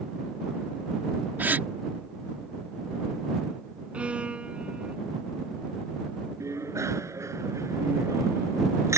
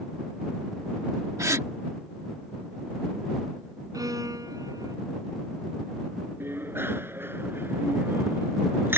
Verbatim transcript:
Mmm.